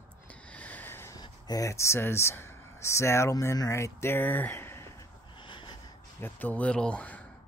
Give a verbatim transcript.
It says Saddlemen right there. Got the little